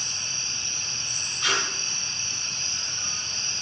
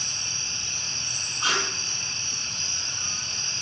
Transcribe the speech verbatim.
(no speech)